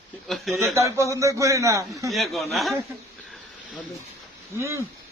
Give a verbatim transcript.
আমি পছন্দ করি না। ইয়ে কো না? হুম